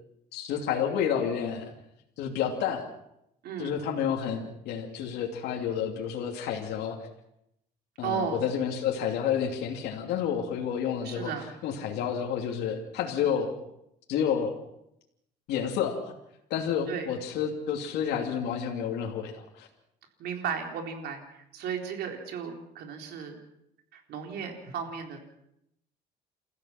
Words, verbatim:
食材的味道有点就是比较淡，就是嗯。它没有很也就是它有的比如说彩椒，嗯，我在这哦。边吃的彩椒它有点甜甜的，但是我回国用了之后，是的。用彩椒之后就是它只有只有颜色，但是我对。吃就吃起来就是完全没有任何味道。明白，我明白。所以这个就可能是农业方面的